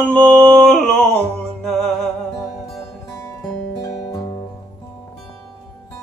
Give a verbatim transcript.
One more lonely night.